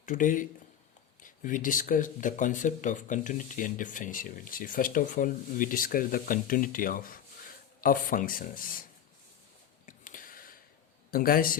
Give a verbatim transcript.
Today we discuss the concept of continuity and differentiability. First of all, we discuss the continuity of of functions. And guys,